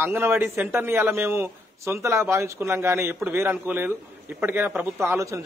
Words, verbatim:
Anganwadi centre ని ఇలా మేము సొంతలా భావించుకున్నాం గానీ ఎప్పుడు వేరు అనుకోలేదు. ఇప్పటికైనా ప్రభుత్వం ఆలోచన